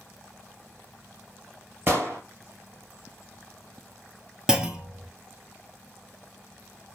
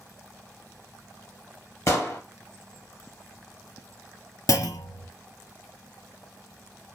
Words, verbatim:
(no speech)